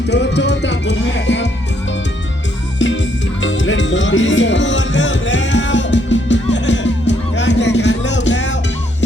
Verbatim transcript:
โจโจจากคนแรกครับเล่นบอลดีสดเริ่มแล้วการแข่งขันเริ่มแล้ว